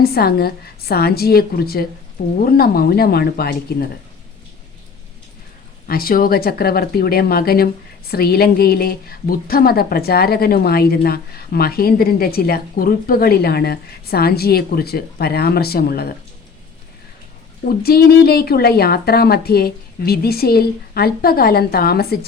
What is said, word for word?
San സാഞ്ചിയെക്കുറിച്ച് പൂർണ്ണ മൗനമാണ് പാലിക്കുന്നത്. അശോക ചക്രവർത്തിയുടെ മകനും ശ്രീലങ്കയിലെ ബുദ്ധമത പ്രചാരകനുമായിരുന്ന മഹേന്ദ്രൻ്റെ ചില കുറിപ്പുകളിലാണ് സാഞ്ചിയെക്കുറിച്ച് പരാമർശമുള്ളത്. ഉജ്ജയിനിയിലേക്കുള്ള യാത്രാമധ്യേ വിദിശയിൽ അല്പകാലം താമസിച്ച